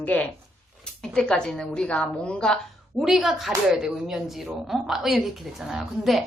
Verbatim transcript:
게 이때까지는 우리가 뭔가 우리가 가려야 돼, 음연지로. 어? 막 이렇게 됐잖아요. 근데